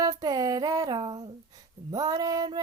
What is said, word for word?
of bed at all. The morning